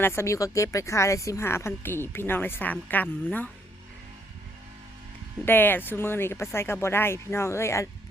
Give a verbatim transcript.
นาซาบิวก็เก็บไปขายได้สิบห้าพันกีบพี่น้องได้สามกรัมเนาะแดดซูมือนี่ก็ไปใส่กับบ่ได้พี่น้องเอ้ย